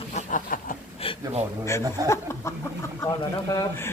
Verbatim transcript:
จะบอกดูเลยนะก่อนแล้วนะครับ